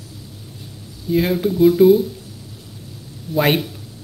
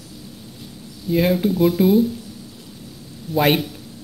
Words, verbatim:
you have to go to wipe